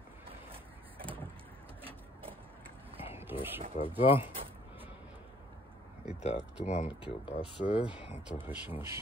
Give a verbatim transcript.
Proszę bardzo. I tak, tu mamy kiełbasy. Trochę się musi